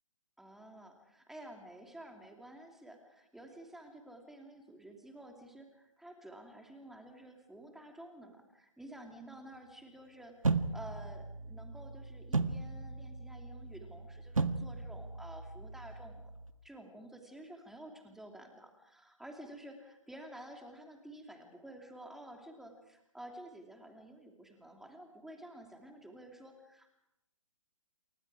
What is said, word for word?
哦，哎呀，没事儿，没关系。尤其像这个非营利组织机构，其实它主要还是用来就是服务大众的嘛。你想您到那儿去就是，呃，能够就是一边练习一下英语，同时就是做这种呃服务大众这种工作，其实是很有成就感的。而且就是别人来的时候，他们第一反应不会说哦，这个呃这个姐姐好像英语不是很好，他们不会这样想，他们只会说